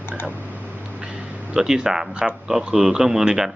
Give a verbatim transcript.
นะครับตัวที่สามครับก็คือเครื่องมือในการ